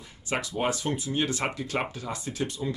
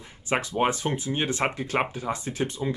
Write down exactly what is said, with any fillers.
sagst, boah, es funktioniert, es hat geklappt, du hast die Tipps umgesetzt.